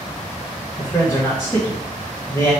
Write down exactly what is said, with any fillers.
The threads are not sticky. They